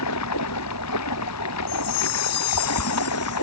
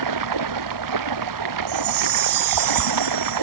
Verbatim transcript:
(no speech)